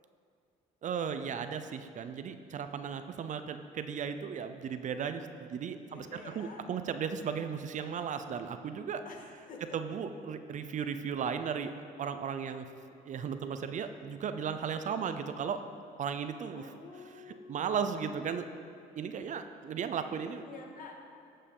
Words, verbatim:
Eee, iya ada sih kan, jadi cara pandang aku sama ke ke dia itu ya jadi beda aja sih. Jadi sampai sekarang aku aku ngecap dia itu sebagai musisi yang malas dan aku juga ketemu re review-review lain dari orang-orang yang yang nonton konser dia juga bilang hal yang sama gitu, kalau orang ini tuh malas gitu kan, ini kayaknya dia ngelakuin ini